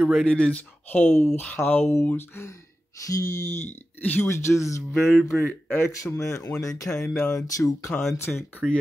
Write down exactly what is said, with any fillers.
decorated his whole house. He he was just very, very excellent when it came down to content creation.